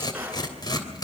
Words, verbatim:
(no speech)